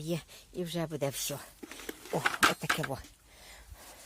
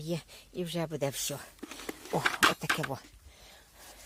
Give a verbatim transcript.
є і вже буде все. О, отаке во.